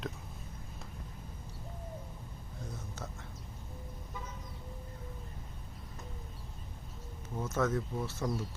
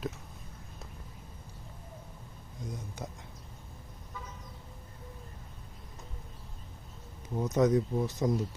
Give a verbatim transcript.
ఇదంతా పూత అది పూస్తుంది.